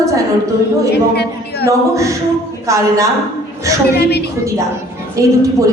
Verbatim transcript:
channel তৈল এবং নবস্ব কার নাম শহীদ ক্ষুদিরাম, এই দুটি